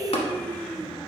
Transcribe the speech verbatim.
(no speech)